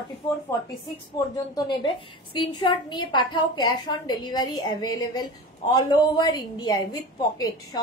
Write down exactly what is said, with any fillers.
Forty four forty six পর্যন্ত নেবে। Screenshot নিয়ে পাঠাও, cash on delivery available all over ইন্ডিয়ায় উইথ পকেট।